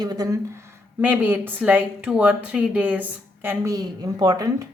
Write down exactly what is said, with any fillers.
within maybe it's like two or three days can be important.